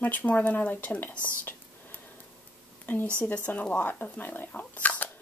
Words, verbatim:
much more than I like to mist. And you see this in a lot of my layouts.